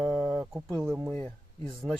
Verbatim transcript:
Купили ми із значною